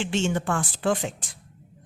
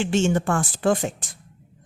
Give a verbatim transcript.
should be in the past perfect.